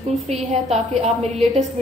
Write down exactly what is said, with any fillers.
बिल्कुल फ्री है ताकि आप मेरी लेटेस्ट